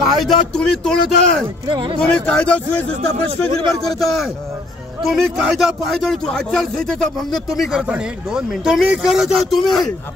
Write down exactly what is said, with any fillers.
कायदा तुम्ही तोडत आहे, तुम्ही कायदा सुव्यवस्थेचा प्रश्न निर्माण करत आहे, तुम्ही कायदा पायदळी आचारसंहितेचा भंग तुम्ही करताय, तुम्ही करत आहे तुम्ही